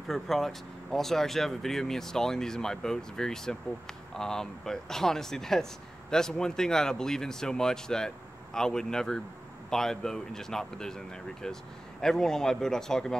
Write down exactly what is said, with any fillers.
Pro products. Also, I actually have a video of me installing these in my boat. It's very simple, um, but honestly, that's that's one thing that I believe in so much that I would never buy a boat and just not put those in there, because everyone on my boat I talk about